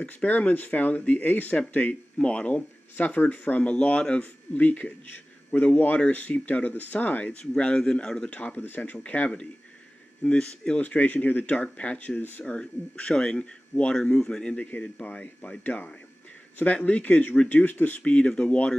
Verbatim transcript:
Experiments found that the aseptate model suffered from a lot of leakage, where the water seeped out of the sides rather than out of the top of the central cavity. In this illustration here, the dark patches are showing water movement indicated by, by dye. So that leakage reduced the speed of the water